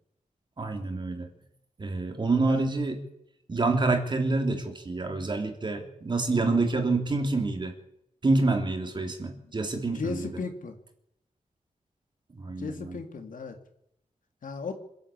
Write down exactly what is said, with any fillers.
Aynen öyle. Eee, onun harici yan karakterleri de çok iyi ya. Özellikle nasıl yanındaki adam Pinky miydi? Pinkman miydi soy ismi? Jesse Pinkman Jesse miydi? Pinkman. Aynen Jesse öyle. Pinkman'dı evet. Yani o